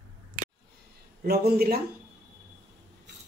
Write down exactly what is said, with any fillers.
লবণ দিলাম,